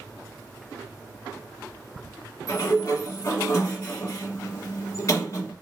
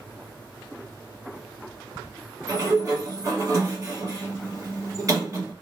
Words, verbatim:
(no speech)